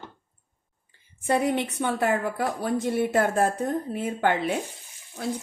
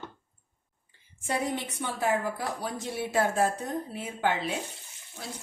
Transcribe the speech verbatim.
ಸರಿ ಮಿಕ್ಸ್ ಮಾಡ್ತಾ ಇಡ್ಬೇಕು. ಒಂಜಿ ಲೀಟರ್ದಾತು ನೀರು ಪಾಡ್ಲೆ, ಒಂಜಿ